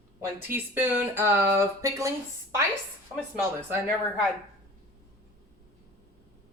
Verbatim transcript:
One teaspoon of pickling spice. Let me smell this. I never had